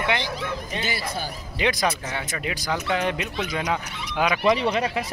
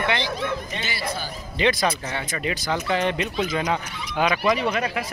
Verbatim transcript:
का है? डेढ़ साल डेढ़ साल का है। अच्छा डेढ़ साल का है। बिल्कुल जो है ना रखवाली वगैरह कर